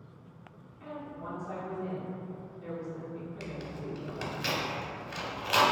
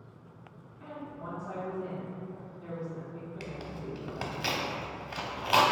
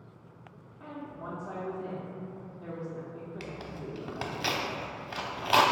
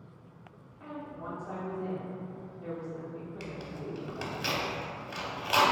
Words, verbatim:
Once I was in, there was the big thing.